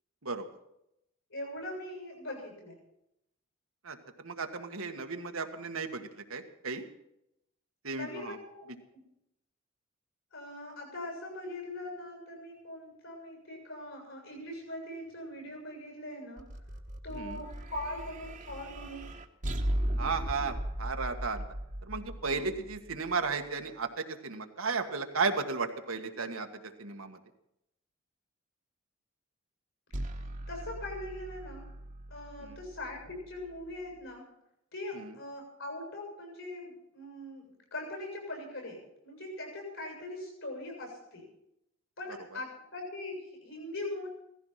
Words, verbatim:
बरोबर. एवढं मी बघितलंय. अच्छा, तर मग आता मग हे नवीनमध्ये आपण नाही बघितलं काय काही? सेम नवीन अ, अ, आता असं बघितलं ना, तर मी कोणता माहिती का अ, इंग्लिशमध्ये जो व्हिडिओ बघितलाय ना, तो हं. थॉर म्हणून थॉर म्हणून हां, हां. फार आता आणला. तर मग जे पहिलेचे जे सिनेमा राहायचे आणि आताचे सिनेमा, काय आपल्याला काय बदल वाटतं पहिलेच्या आणि आताच्या सिनेमामध्ये? तसं पाहिलं गेलं ना, अ, हं, तर सायन्स फिक्शन मूव्ही आहेत ना, ते हं. आउट ऑफ म्हणजे अं, कल्पनेच्या पलीकडे आहेत. म्हणजे त्याच्यात काहीतरी स्टोरी असते. पण बरोबर. आत्ताची हि हिंदी मूव्ही